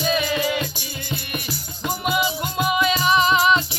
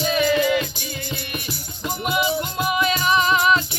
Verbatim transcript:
দেখি ঘুমো ঘুমো আখি